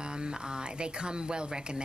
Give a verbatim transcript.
Um, uh, they come well recommended.